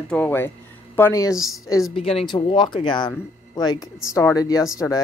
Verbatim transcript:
doorway. Bunny is is beginning to walk again, like it started yesterday.